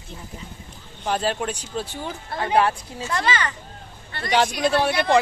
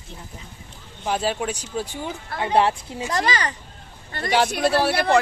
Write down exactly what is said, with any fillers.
বাজার করেছি প্রচুর আর গাছ কিনেছি, গাছগুলো তোমাদেরকে